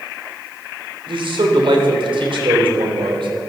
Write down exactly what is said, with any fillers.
It is so delightful to teach those one loves.